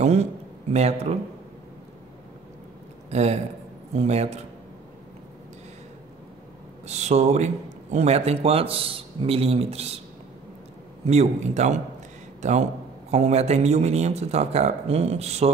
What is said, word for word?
é um metro, é, um metro sobre um metro em quantos milímetros? Mil. Então, então como um metro é mil milímetros, então vai ficar um sobre